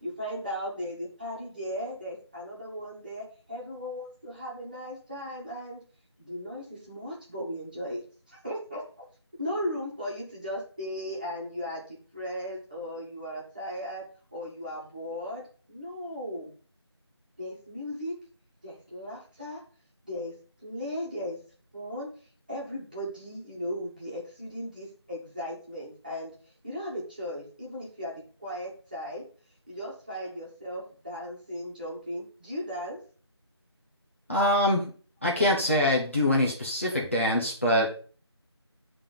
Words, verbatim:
You find out there's a party there, there's another one there. Everyone wants to have a nice time, and the noise is much, but we enjoy it. No room for you to just stay and you are depressed or you are tired or you are bored. No. There's music, there's laughter, there's play, there's fun. Everybody, you know, will be exuding this excitement, and you don't have a choice. Even if you are the quiet type, you just find yourself dancing, jumping. Do you dance? Um, I can't say I do any specific dance, but